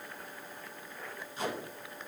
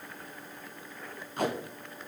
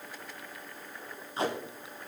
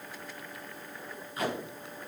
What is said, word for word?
(no speech)